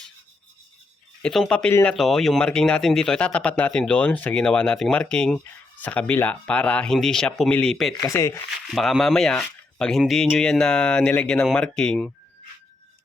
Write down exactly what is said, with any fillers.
Itong papel na to, yung marking natin dito, itatapat natin doon sa ginawa nating marking sa kabila para hindi siya pumilipit. Kasi baka mamaya, pag hindi nyo yan na nilagyan ng marking,